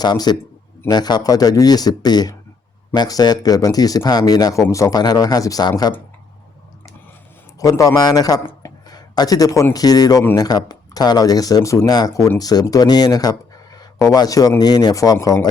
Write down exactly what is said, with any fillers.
สามสิบนะครับเขาจะอายุยี่สิบปีแม็กเซสเกิดวันที่สิบห้ามีนาคมสองพันห้าร้อยห้าสิบสามครับคนต่อมานะครับอาชิตพลคีรีรมนะครับถ้าเราอยากจะเสริมศูนย์หน้าควรเสริมตัวนี้นะครับเพราะว่าช่วงนี้เนี่ยฟอร์มของ